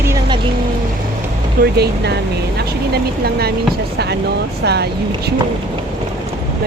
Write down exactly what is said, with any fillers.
Hindi nang naging tour guide namin. Actually, na-meet lang namin siya sa ano, sa YouTube.